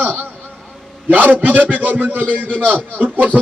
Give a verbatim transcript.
ಯಾರು BJP government ಅಲ್ಲಿ ಇದನ್ನ ದುಡ್ಡು ಕೊಡ್ಸೋ